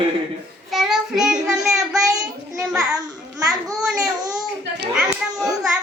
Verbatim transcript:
ચાલો ફ્રેન્ડ, તમે ભાઈ ને માગું ને હું આમ